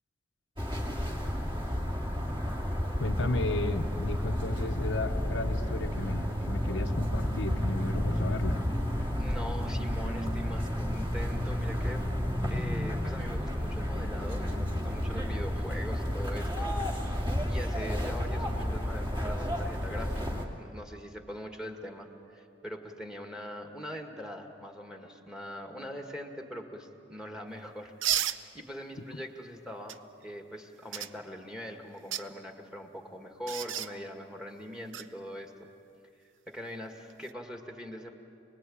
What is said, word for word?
Cuéntame, Nico, entonces, esa gran historia que me, que me querías compartir, que me dio saberla. No, Simón, estoy más contento. Mira que, eh, pues a mí me gusta mucho el modelado, me gustan mucho los videojuegos y todo esto. Y hace ya varios años me había comprado una tarjeta gráfica. No sé si sepas mucho del tema, pero pues tenía una, una de entrada, más o menos, una, una decente, pero pues no la mejor. Y pues en mis proyectos estaba eh, pues aumentarle el nivel, como comprarme una que fuera un poco mejor, que me diera mejor rendimiento y todo esto. Acá no adivinas qué pasó este fin de semana.